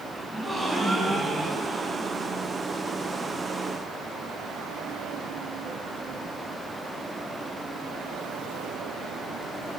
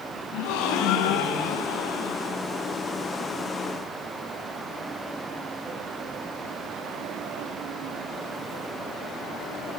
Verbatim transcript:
(no speech)